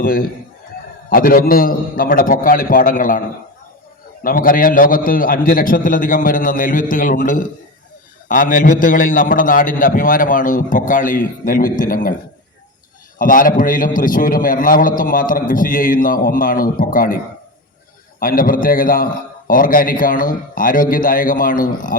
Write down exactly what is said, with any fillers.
അതിലൊന്ന് നമ്മുടെ പൊക്കാളി പാടങ്ങളാണ്. നമുക്കറിയാം, ലോകത്ത് അഞ്ച് ലക്ഷത്തിലധികം വരുന്ന നെൽവിത്തുകളുണ്ട്. ആ നെൽവിത്തുകളിൽ നമ്മുടെ നാടിൻ്റെ അഭിമാനമാണ് പൊക്കാളി നെൽവിത്തിനങ്ങൾ. അത് ആലപ്പുഴയിലും തൃശ്ശൂരും എറണാകുളത്തും മാത്രം കൃഷി ചെയ്യുന്ന ഒന്നാണ് പൊക്കാളി. അതിൻ്റെ പ്രത്യേകത ഓർഗാനിക്കാണ്, ആരോഗ്യദായകമാണ്.